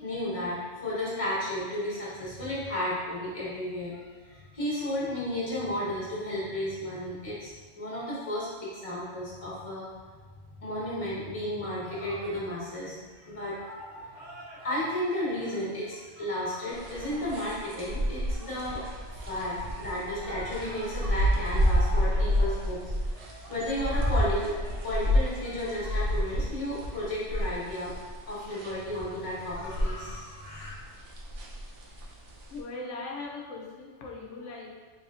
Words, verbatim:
knew that for the statue to be successful, it had to be everywhere. He sold miniature models to help raise money. It's one of the first examples of a monument being marketed to the masses. But I think the reason it's lasted isn't the marketing, it's the fact that the statue remains a black canvas for people's hopes. Whether you're a poli- political refuge or just a tourist, you project your idea of liberty onto that copper face. Well, I have a question for you. Like,